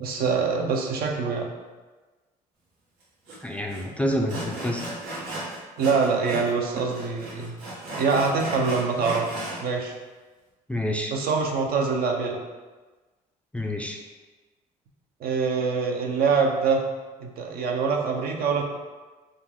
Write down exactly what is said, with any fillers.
بس بس شكله يعني. يعني معتزل مش معتزل. لا لا يعني بس قصدي، يعني هتفهم لما تعرف. ماشي. بس ماشي. هو مش معتزل، لا بيلعب. ماشي. آه، اللاعب ده انت يعني ولا في امريكا ولا